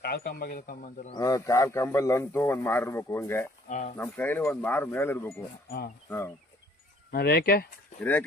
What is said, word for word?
ಕಾಲ್ ಕಂಬ ಕಂಬ ಅಂತ ಕಾಲ್ ಕಂಬಲ್ಲಿ ಅಂತೂ ಒಂದ್ ಮಾರ್ ಇರ್ಬೇಕು. ಹಂಗೆ ನಮ್ ಕೈಲಿ ಒಂದ್ ಮಾರ್ ಮೇಲ್ ಇರ್ಬೇಕು. ರೇಖೆ ರೇಖೆ